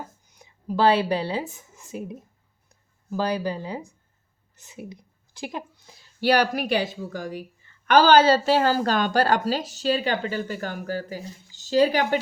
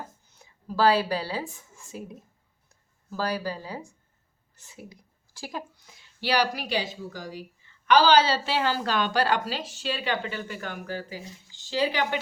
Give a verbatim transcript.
By balance C D, by balance C D. ठीक है, ये अपनी कैश बुक आ गई। अब आ जाते हैं हम कहाँ पर, अपने शेयर कैपिटल पे काम करते हैं। Share capital